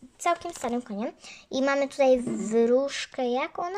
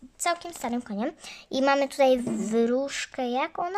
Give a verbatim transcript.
całkiem starym koniem. I mamy tutaj wróżkę, jak ona